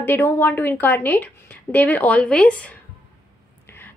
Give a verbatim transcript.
they don't want to incarnate, they will always